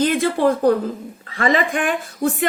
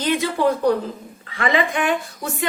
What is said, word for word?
ये जो हालत है उससे